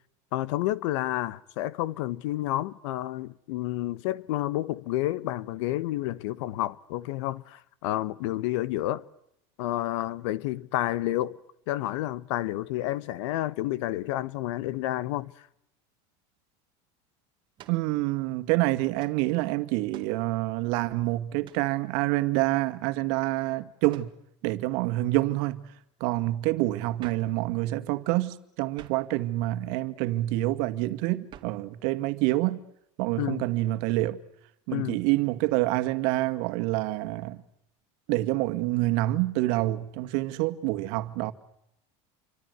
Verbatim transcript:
Ờ, Thống nhất là sẽ không cần chia nhóm, ờ, ừm, xếp ờ, bố cục ghế bàn và ghế như là kiểu phòng học, ok không? Ờ, một đường đi ở giữa. Ờ, vậy thì tài liệu, cho anh hỏi là tài liệu thì em sẽ chuẩn bị tài liệu cho anh xong rồi anh in ra đúng không? Ừm, cái này thì em nghĩ là em chỉ ờ, làm một cái trang agenda agenda chung để cho mọi người hình dung thôi. Còn cái buổi học này là mọi người sẽ focus trong cái quá trình mà em trình chiếu và diễn thuyết ở trên máy chiếu á. Mọi người không Ừ. cần nhìn vào tài liệu. Mình chỉ Ừ. in một cái tờ agenda gọi là để cho mọi người nắm từ đầu trong xuyên suốt buổi học đó.